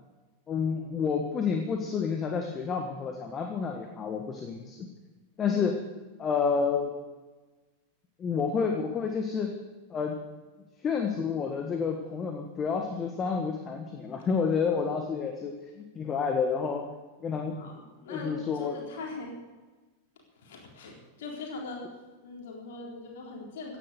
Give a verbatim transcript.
嗯，我不仅不吃零食，在学校门口的小卖部那里哈，我不吃零食，但是呃，我会我会就是呃劝阻我的这个朋友们不要试吃三无产品了，我觉得我当时也是挺可爱的，然后跟他们啊，就是那真的说。太就非常的，嗯，怎么说，这个很健